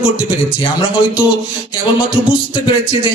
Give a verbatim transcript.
করতে পেরেছি। আমরা হয়তো কেবলমাত্র বুঝতে পেরেছি যে